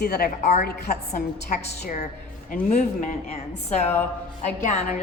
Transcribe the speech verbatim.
See that I've already cut some texture and movement in. So again, I'm